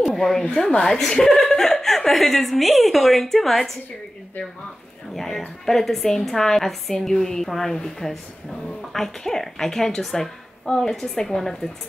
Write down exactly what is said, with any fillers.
worrying too much. Maybe just me worrying too much. Their mom, you know? Yeah, yeah. But at the same time, I've seen Yuri crying because, you know, I care. I can't just like, oh, it's just like one of the